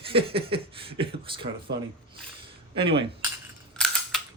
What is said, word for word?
It looks kind of funny. Anyway,